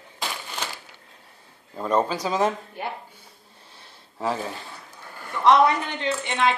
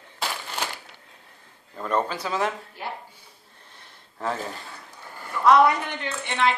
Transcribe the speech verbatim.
You want to open some of them? Yep. Okay. So all I'm going to do, and I